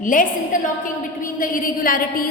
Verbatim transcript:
less interlocking between the irregularities.